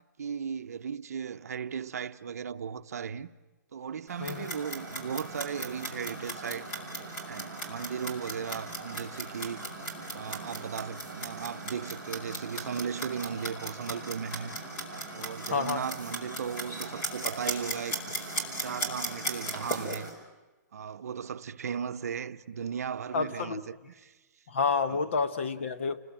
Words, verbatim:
कि rich heritage sites वगैरह बहुत सारे हैं। तो उड़ीसा में भी वो बहुत सारे रिच हेरिटेज साइट हैं, मंदिरों वगैरह, जैसे कि आप बता सकते आप देख सकते हो, जैसे कि समलेश्वरी मंदिर को संबलपुर में है, और जगन्नाथ मंदिर तो वो तो सबको पता ही होगा, एक चार धाम में से एक धाम है, आ, वो तो सबसे फेमस है, दुनिया भर में फेमस है। हाँ वो तो आप सही कह रहे हो।